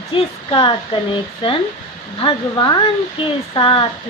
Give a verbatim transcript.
जिसका कनेक्शन भगवान के साथ